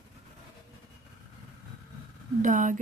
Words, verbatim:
Dog